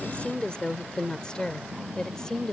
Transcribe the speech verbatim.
It seemed as though he could not stir, yet it seemed